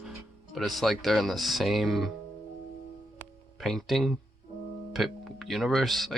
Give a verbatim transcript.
but it's like they're in the same painting universe, I